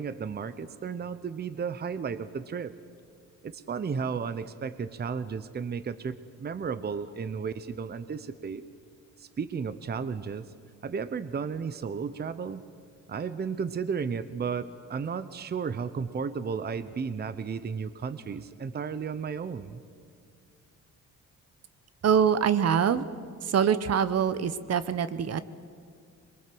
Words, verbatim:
at the markets turned out to be the highlight of the trip. It's funny how unexpected challenges can make a trip memorable in ways you don't anticipate. Speaking of challenges, have you ever done any solo travel? I've been considering it, but I'm not sure how comfortable I'd be navigating new countries entirely on my own. Oh, I have. Solo travel is definitely a